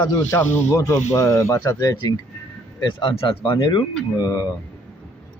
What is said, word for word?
Atunci am văzut o bacia trecing pe anța zvaneru,